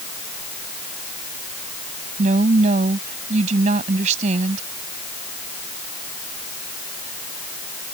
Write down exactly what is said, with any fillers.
No, no, you do not understand.